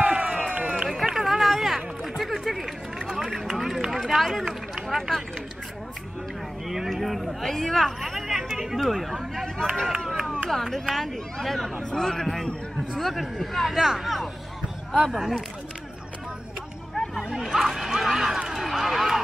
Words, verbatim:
ഉച്ചക്ക് ഉച്ചക്ക് രാവിലെ അയ്യോ പാൻറ് ഷൂക്കെ എടുത്ത് ആ